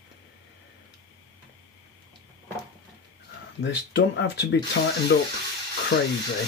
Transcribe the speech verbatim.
This don't have to be tightened up crazy.